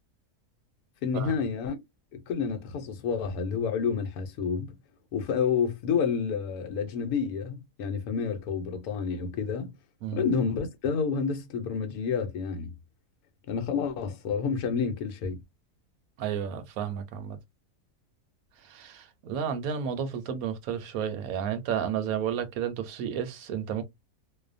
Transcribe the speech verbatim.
في صح. النهاية كلنا تخصص واحد اللي هو علوم الحاسوب. وف- وفي دول الأجنبية يعني في أمريكا وبريطانيا وكذا مم. عندهم بس ذا وهندسة البرمجيات يعني، لأن خلاص هم شاملين كل شيء. ايوه فاهمك عامة. لا عندنا الموضوع في الطب مختلف شوية، يعني انت انا زي ما بقول لك كده، انتوا في سي اس انت